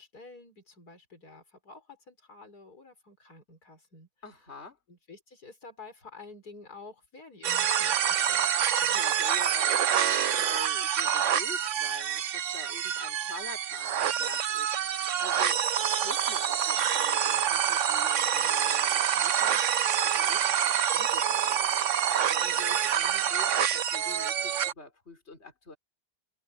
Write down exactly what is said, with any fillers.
Stellen wie zum Beispiel der Verbraucherzentrale oder von Krankenkassen. Aha. Und wichtig ist dabei vor allen Dingen auch, wer die Infos erstellt. Das muss ja auch äh, seriös sein, nicht dass da irgendein Scharlatan am Werk ist. Also, das hilft mir auf jeden Fall mit den Interviewen, wenn man als Mutter einen Bericht anbietet, der regelmäßig überprüft und aktualisiert.